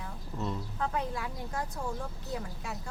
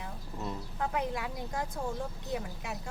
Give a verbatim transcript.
แล้วพอไปอีกร้านหนึ่งก็โชว์รบเกียร์เหมือนกัน